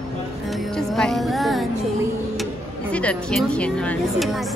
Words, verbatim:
Just bite. Is it the 甜甜 one?